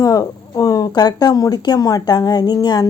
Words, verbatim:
கரெக்டாக முடிக்க மாட்டாங்க. நீங்கள்